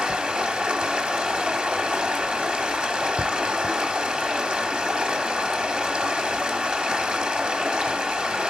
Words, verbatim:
(no speech)